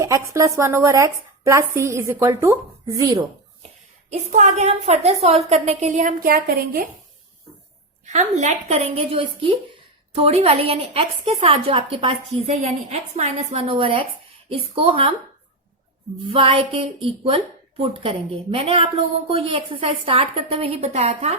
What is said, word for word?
x plus one over x plus C is equal to zero. इसको आगे हम further solve करने के लिए हम क्या करेंगे, हम लेट करेंगे जो इसकी थोड़ी वाली यानी x के साथ जो आपके पास चीज है यानी x minus one over x, इसको हम y के इक्वल पुट करेंगे। मैंने आप लोगों को ये एक्सरसाइज स्टार्ट करते हुए ही बताया था